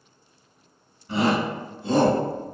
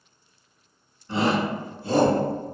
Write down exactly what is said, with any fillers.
(no speech)